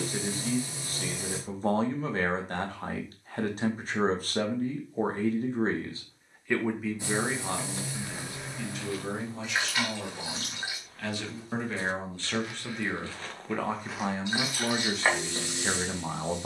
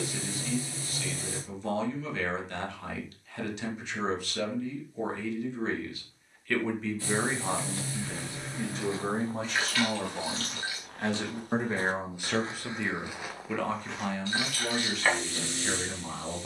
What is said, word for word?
acidity seen that if a volume of air at that height had a temperature of seventy or eighty degrees, it would be very hot when condensed into a very much smaller volume, as a part of air on the surface of the Earth would occupy a much larger space and carry a mile above.